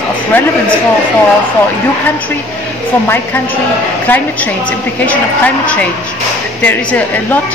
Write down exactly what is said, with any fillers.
of relevance for, for, for your country, for my country, climate change, implication of climate change. There is a, a lot